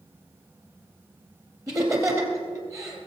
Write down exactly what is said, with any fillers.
(no speech)